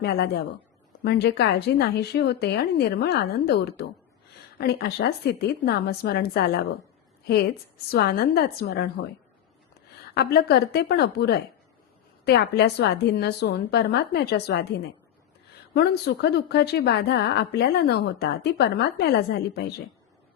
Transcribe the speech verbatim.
आत्म्याला द्यावं, म्हणजे काळजी नाहीशी होते आणि निर्मळ आनंद उरतो. आणि अशा स्थितीत नामस्मरण चालावं. हेच स्वानंदात स्मरण होय. आपलं कर्ते पण अपुरं आहे. ते आपल्या स्वाधीन नसून परमात्म्याच्या स्वाधीन आहे. म्हणून सुखदुःखाची बाधा आपल्याला न होता ती परमात्म्याला झाली पाहिजे.